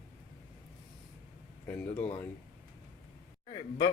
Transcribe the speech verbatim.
End of the line. All right, but